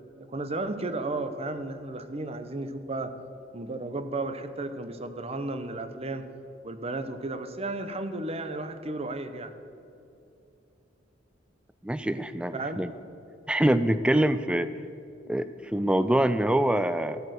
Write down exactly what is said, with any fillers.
كنا زمان كده اه فاهم ان احنا داخلين عايزين نشوف بقى المدرجات بقى والحته اللي كانوا بيصدرها لنا من الافلام والبنات وكده، بس يعني الحمد لله يعني الواحد كبر وعيل يعني. ماشي. احنا فاهم. احنا احنا بنتكلم في في موضوع ان هو